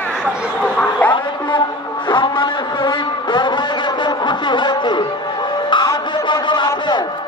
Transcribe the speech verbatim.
অনেক লোক সম্মানের সহিত বের হয়ে গেছেন, খুশি হয়েছে। আর যে কজন আছেন